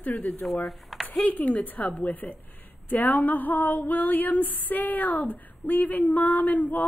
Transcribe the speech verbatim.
through the door, taking the tub with it. Down the hall, William sailed, leaving Mom and Walt